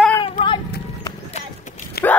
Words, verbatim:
Run! Run!